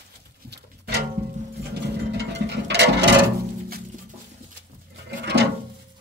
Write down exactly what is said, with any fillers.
(no speech)